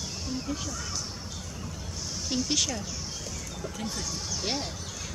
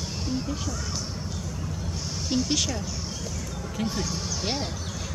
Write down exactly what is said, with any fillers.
Kingfisher. Kingfisher. Kingfisher? Yeah.